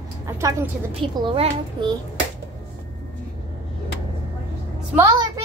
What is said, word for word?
I'm talking to the people around me. Smaller people.